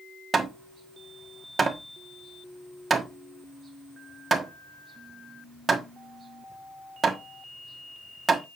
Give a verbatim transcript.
(no speech)